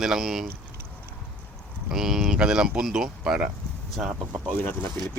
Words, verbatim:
nilang ang kanilang pundo para sa pagpapauwi natin ng Pilipinas.